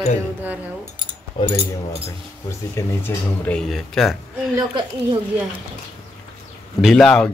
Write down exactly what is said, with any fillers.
उधर है वो और रही है वहाँ पे कुर्सी के नीचे घूम रही है। क्या इन लोग का ये हो गया है, ढीला हो गया।